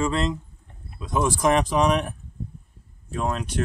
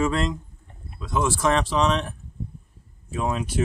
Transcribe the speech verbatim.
tubing with hose clamps on it going to